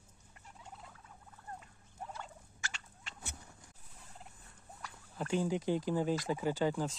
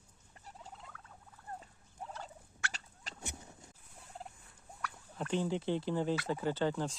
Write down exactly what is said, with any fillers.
А ты индики, які на вийшли, кричать на всю